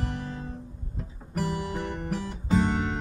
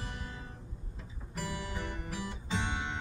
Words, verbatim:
(no speech)